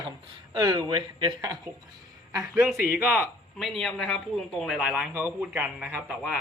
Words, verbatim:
เออเว้ย เอส ห้าสิบหก อ่ะเรื่องสีก็ไม่เนียบนะครับพูดตรงๆหลายๆร้านเขาก็พูดกันนะครับแต่ว่า